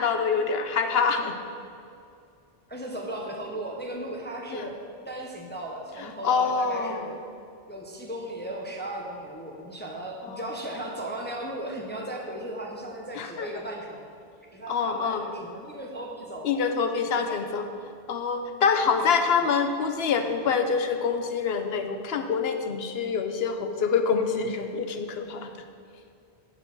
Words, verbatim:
到都有点害怕。而且走不了回头路，那个路它是单行道的，从头到尾大概是有七公里也有十二公里路，你选了，你只要选上走上那条路，你要再回去的话，就相当于再折一个半程。哦哦，硬着头皮走。硬着头皮向前走。哦，但好在他们估计也不会就是攻击人类。我看国内景区有一些猴子会攻击人，也挺可怕的。